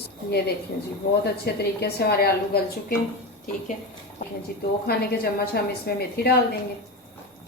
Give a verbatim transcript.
ये देखिए जी बहुत अच्छे तरीके से हमारे आलू गल चुके हैं। ठीक है, ठीक है जी। दो खाने के चम्मच हम इसमें मेथी डाल देंगे।